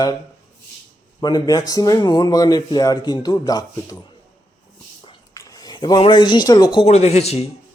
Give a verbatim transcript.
মানে ম্যাক্সিমাম মোহনবাগানের প্লেয়ার কিন্তু ডাক পেত। এবং আমরা এই জিনিসটা লক্ষ্য করে দেখেছি